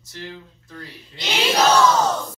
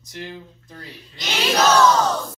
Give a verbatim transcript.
two, three. Eagles!